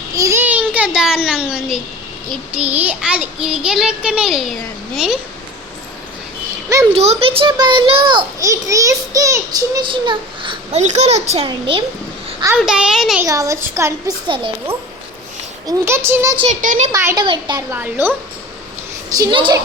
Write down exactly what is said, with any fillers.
ఇది ఇంకా దారుణంగా ఉంది. ఇటు అది ఇరిగే లెక్కనే లేదండి. మేము చూపించే బదులు ఈ ట్రీస్కి చిన్న చిన్న మొలకలు వచ్చాయండి. అవి డై అయినాయి కావచ్చు, కనిపిస్తలేవు. ఇంకా చిన్న చెట్టుని బయట పెట్టారు వాళ్ళు. చిన్న చెట్టు